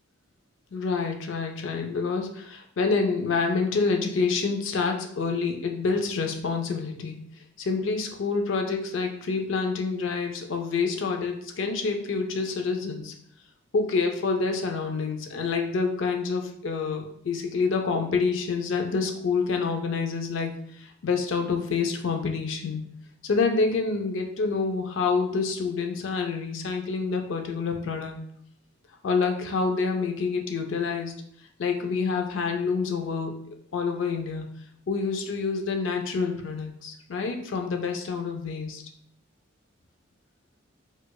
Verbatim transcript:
Right, right, right. Because when environmental education starts early, it builds responsibility. Simply school projects like tree planting drives or waste audits can shape future citizens who care for their surroundings, and like the kinds of uh, basically the competitions that the school can organize is like best out of waste competition, so that they can get to know how the students are recycling the particular product, or like how they are making it utilized. Like we have handlooms over all over India who used to use the natural products, right, from the best out of waste.